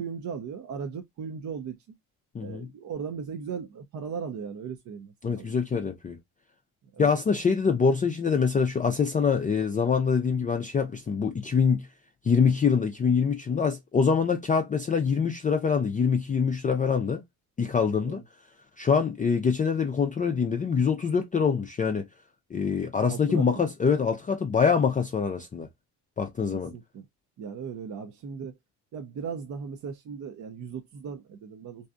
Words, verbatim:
kuyumcu alıyor. Aracı kuyumcu olduğu için. Hı E, hı. Oradan mesela güzel paralar alıyor yani öyle söyleyeyim ben sana Evet, abi. güzel kâr yapıyor. Ya Evet. aslında şeyde de borsa işinde de mesela şu Aselsan'a e, zamanında dediğim gibi hani şey yapmıştım. Bu iki bin yirmi iki yılında iki bin yirmi üç yılında as- o zamanlar kağıt mesela yirmi üç lira falandı. yirmi iki yirmi üç lira falandı ilk aldığımda. Şu an e, geçenlerde bir kontrol edeyim dedim. yüz otuz dört lira olmuş yani. E, Altı arasındaki katı. makas, evet, altı katı bayağı makas var arasında. Baktığın zaman. Kesinlikle. Yani öyle öyle abi. Şimdi ya biraz daha mesela şimdi yani yüz otuzdan dedim ben